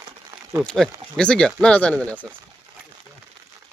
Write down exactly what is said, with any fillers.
গেছে গিয়া না না জানে জানে আছে আছে